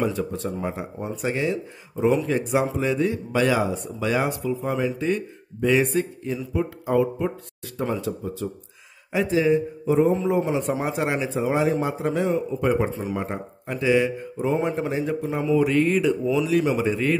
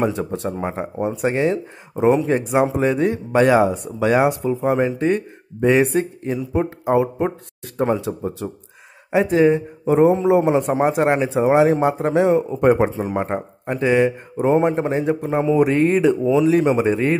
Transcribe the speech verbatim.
అని చెప్పొచ్చు అనమాట. వన్స్ అగైన్ రోమ్కి ఎగ్జాంపుల్ ఏది? బయాస్. బయాస్ ఫుల్ ఫామ్ ఏంటి? బేసిక్ ఇన్పుట్ అవుట్పుట్ సిస్టమ్ అని చెప్పొచ్చు. అయితే రోమ్లో మన సమాచారాన్ని చదవడానికి మాత్రమే ఉపయోగపడుతుంది అనమాట. అంటే రోమ్ అంటే మనం ఏం చెప్పుకున్నాము? Read only memory. రీడ్